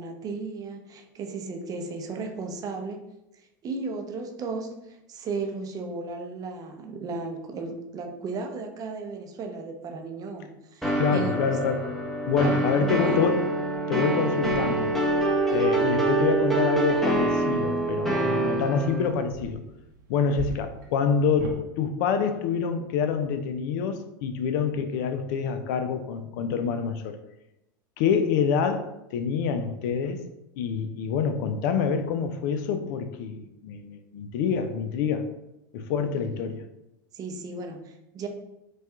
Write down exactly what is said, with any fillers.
la tía, que, si se, que se hizo responsable, y otros dos se los llevó la, la, la- el, el- la cuidado de acá de Venezuela, de, para niños Claro, en, claro, claro. Bueno, a ver, te, voy- te voy, ajá, te voy consultando. Eh, y después te voy a contar algo parecido, pero no, no tan así, pero parecido. Bueno, Jessica, cuando tus padres tuvieron, quedaron detenidos y tuvieron que quedar ustedes a cargo con, con tu hermano mayor, ¿qué edad tenían ustedes? Y, y bueno, contame a ver cómo fue eso, porque me, me- me intriga, me intriga. Es fuerte la historia. sí, sí, bueno.